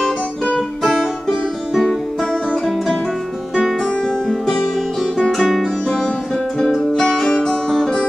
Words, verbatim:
(no speech)